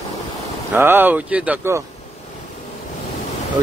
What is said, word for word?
Ah, ok, d'accord.